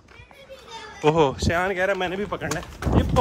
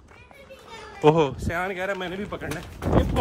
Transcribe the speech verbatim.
ओहो, श्यान कह रहा मैंने भी पकड़ना है।